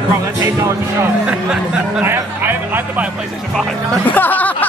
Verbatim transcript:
Bro, that's eight dollars a shot. I have, I have, I have to buy a PlayStation five.